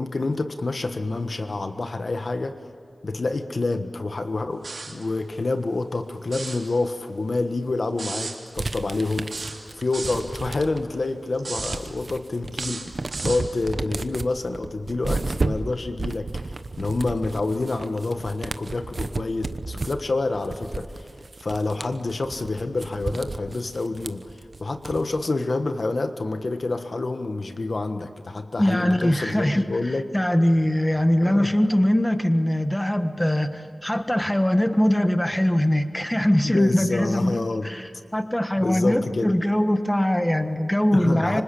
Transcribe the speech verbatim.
ممكن وانت بتتمشى في الممشى على البحر اي حاجه، بتلاقي كلاب وح... وح... وكلاب وقطط وكلاب نضاف وجمال يجوا يلعبوا معاك تطبطب عليهم. في قطط، واحيانا بتلاقي كلاب وقطط تبكي، تقعد تناديله مثلا او تديله اكل ما يرضاش يجيلك، ان هم متعودين على النظافه هناك وبياكلوا كويس. بس كلاب شوارع على فكره، فلو حد شخص بيحب الحيوانات هيتبسط قوي بيهم. وحتى لو شخص مش بيحب الحيوانات، هم كده كده في حالهم ومش بيجوا عندك، ده حتى احيانا يعني بتوصل زي ما بقول لك. يعني يعني اللي انا فهمته منك ان دهب آه، حتى الحيوانات مودها بيبقى حلو هناك يعني مش البني ادم، بالظبط، حتى الحيوانات بالظبط كده. الجو بتاعها يعني الجو العام